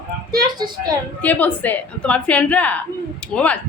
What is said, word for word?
কে বলছে তোমার ফ্রেন্ডরা? ও আচ্ছা।